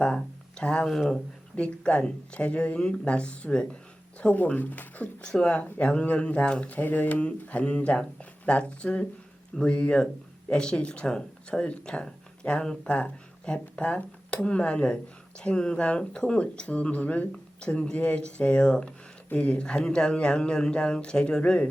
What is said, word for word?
닭발, 장어, 밑간, 재료인 맛술, 소금, 후추와 양념장, 재료인 간장, 맛술, 물엿, 매실청, 설탕, 양파, 대파, 통마늘, 생강, 통후추, 물을 준비해 주세요. 일. 간장 양념장 재료를